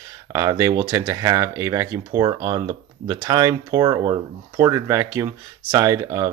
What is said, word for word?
Uh, they will tend to have a vacuum port on the, the timed port or ported vacuum side of